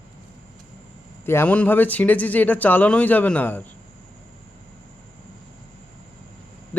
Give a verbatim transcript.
এমনভাবে ছিঁড়েছি যে এটা চালানোই যাবে না আর।